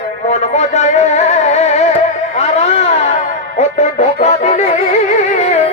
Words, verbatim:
মন মজায় আরা ও তো ঢোকা দিলি